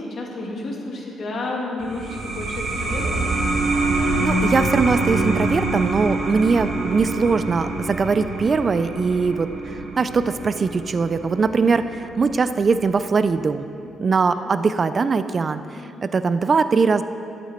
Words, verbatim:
Часто уже чувствуешь себя немножечко больше экстравертом? Ну, я все равно остаюсь интровертом, но мне несложно заговорить первой и вот, знаешь, что-то спросить у человека. Вот, например, мы часто ездим во Флориду на отдыхать, да, на океан. Это там два-три раза